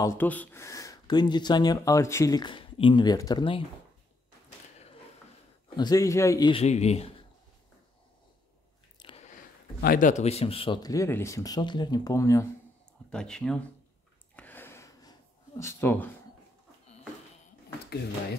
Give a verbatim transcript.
Altus, кондиционер Арчилик инверторный. Заезжай и живи. Айдат восемьсот лир или семьсот лир, не помню, уточню. сто открывается.